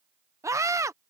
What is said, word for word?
Ah!